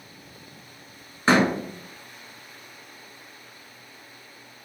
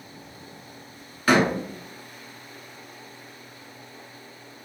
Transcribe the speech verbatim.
(no speech)